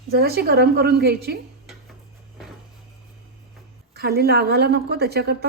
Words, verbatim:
जराशी गरम करून घ्यायची, खाली लागायला नको त्याच्याकरता